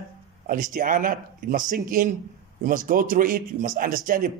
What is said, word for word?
al-isti'anat, it must sink in, you must go through it, you must understand it